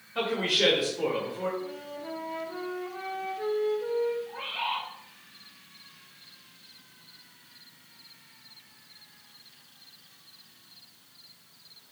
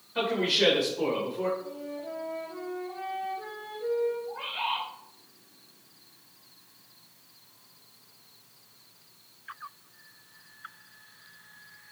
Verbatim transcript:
How can we share the spoil before...